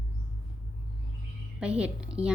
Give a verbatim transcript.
ไปเฮ็ดอิหยัง